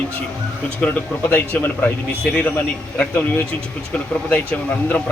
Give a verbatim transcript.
పుచ్చుకున్నట్టు కృప దయచేయమని ఇది మీ శరీరం అని రక్తం విమోచించి పుచ్చుకున్న కృప దయచేయమని అందరం